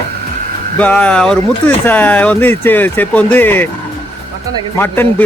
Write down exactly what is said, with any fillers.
இப்போ அவர் முத்து வந்து செப்பு வந்து மட்டன்